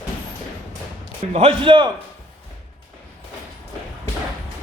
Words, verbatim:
하시죠.